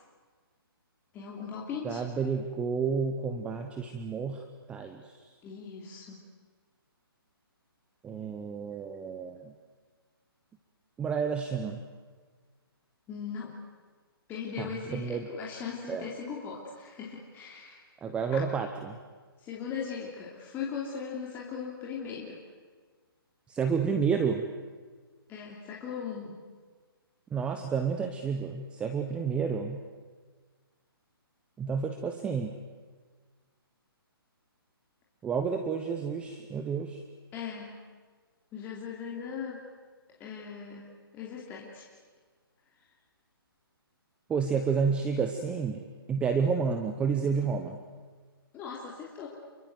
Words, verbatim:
Tem algum Já palpite? abrigou combates mortais. Isso. É... Muralha da China. Não. Tá, Perdeu esse, terminei. a chance de ter É, cinco pontos. agora vai dar quatro. Segunda dica. Foi construído no século primeiro. Século primeiro? É, século um. Nossa, tá muito antigo. Século primeiro. Então foi tipo assim. Logo depois de Jesus, meu Deus. É. Jesus ainda é existente. Pô, se é coisa antiga assim, Império Romano, Coliseu de Roma. Nossa, acertou.